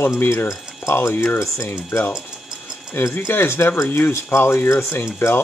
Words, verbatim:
millimeter polyurethane belt. And if you guys never use polyurethane belt,